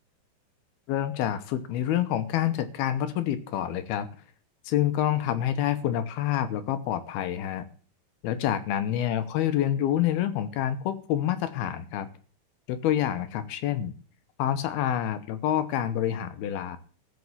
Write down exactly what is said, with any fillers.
เริ่มจากฝึกในเรื่องของการจัดการวัตถุดิบก่อนเลยครับซึ่งก็ต้องทำให้ได้คุณภาพแล้วก็ปลอดภัยฮะแล้วจากนั้นเนี่ยค่อยเรียนรู้ในเรื่องของการควบคุมมาตรฐานครับยกตัวอย่างนะครับเช่นความสะอาดแล้วก็การบริหารเวลา